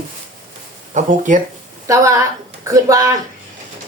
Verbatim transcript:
กับหกเจ็ดแต่ว่าคิดว่า